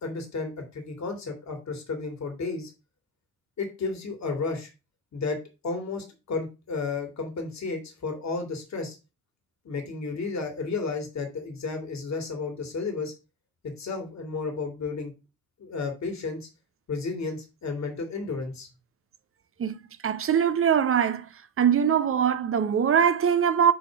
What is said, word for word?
understand a tricky concept after struggling for days, it gives you a rush that almost con- uh, compensates for all the stress, making you reali- realize that the exam is less about the syllabus itself and more about building uh, patience, resilience, and mental endurance. Absolutely, all right. And you know what? The more I think about